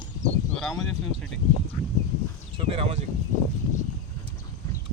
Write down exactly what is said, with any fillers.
Ramoji film city చూపి రామోజీ